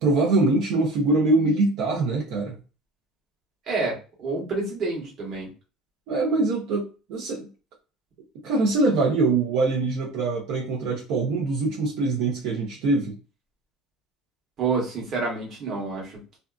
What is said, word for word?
Provavelmente numa figura meio militar, né, cara? É, ou o presidente também. É, mas eu, tô- eu sei- cara, você levaria o alienígena pra, pra encontrar, tipo, algum dos últimos presidentes que a gente teve? Pô, sinceramente não, acho.